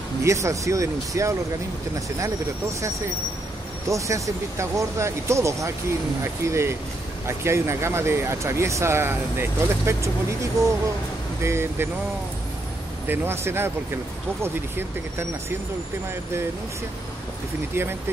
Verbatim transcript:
Y eso ha sido denunciado a los organismos internacionales, pero todo se hace, todo se hace en vista gorda, y todos aquí, aquí de, aquí hay una gama de atraviesa de todo el espectro político de, de no, de no hacer nada, porque los pocos dirigentes que están haciendo el tema de denuncia, definitivamente